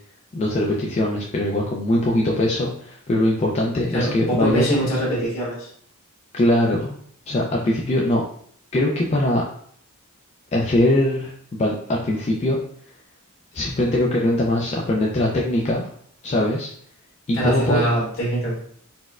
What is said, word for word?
doce repeticiones, pero igual con muy poquito peso, pero lo importante claro, es que... poco vaya... peso y muchas repeticiones. Claro, o sea, al principio no, creo que para hacer, al principio, simplemente creo que renta más aprenderte la técnica, ¿sabes? Y claro, hacer la técnica